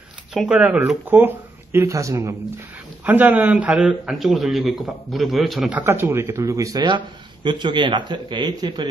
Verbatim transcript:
손가락을 놓고 이렇게 하시는 겁니다. 환자는 발을 안쪽으로 돌리고 있고 무릎을 저는 바깥쪽으로 이렇게 돌리고 있어야 이쪽에 에이티에프엘